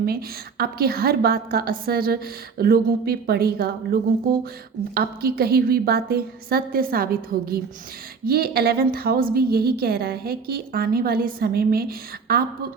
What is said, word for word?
में आपके हर बात का असर लोगों पे पड़ेगा, लोगों को आपकी कही हुई बातें सत्य साबित होगी। ये इलेवेंथ हाउस भी यही कह रहा है कि आने वाले समय में आप